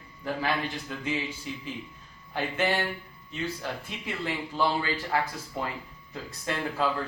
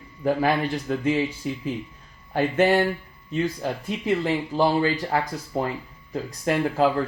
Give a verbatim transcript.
that manages the D H C P. I then use a T P-Link long-range access point to extend the coverage